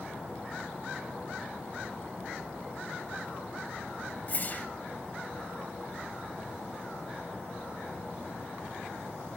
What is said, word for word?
(no speech)